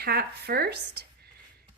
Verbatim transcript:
hat first.